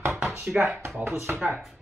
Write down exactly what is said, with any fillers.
膝盖，保护膝盖。